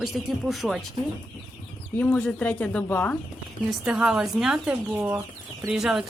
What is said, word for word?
Ось такі пушочки. Їм уже третя доба. Не встигала зняти, бо приїжджали